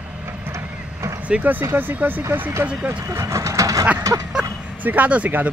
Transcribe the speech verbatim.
सीखो सीखो सीखो सीखो सीखो सीखो सीखो सिखा दो सिखा दो